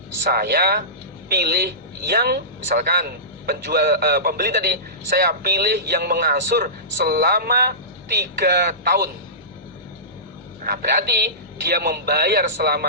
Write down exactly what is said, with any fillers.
saya pilih yang, misalkan penjual uh, pembeli tadi, saya pilih yang mengasur selama tiga tahun. Nah, berarti dia membayar selama